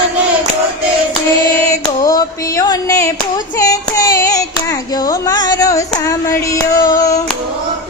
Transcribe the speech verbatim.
ગોપીઓને પૂછે છે ક્યાં ગયો મારો સાંભળ્યો.